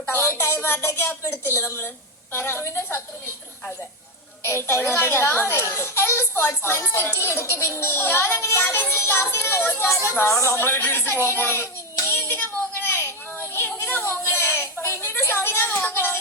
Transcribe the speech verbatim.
അതെ